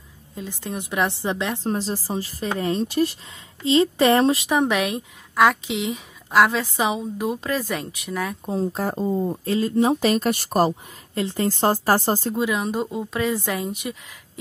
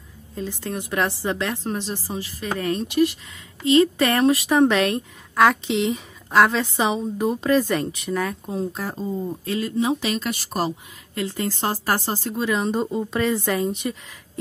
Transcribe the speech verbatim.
Eles têm os braços abertos, mas já são diferentes. E temos também aqui a versão do presente, né? Com o, o, ele não tem o cachecol, ele tem só, tá só segurando o presente.